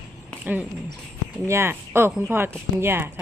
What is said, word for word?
อืมคุณย่าโอ้คุณพ่อกับคุณย่า